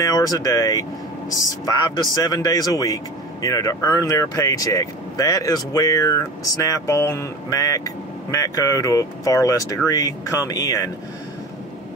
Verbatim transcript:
hours a day, five to seven days a week, you know, to earn their paycheck. That is where Snap-on, Mac, Matco to a far less degree come in.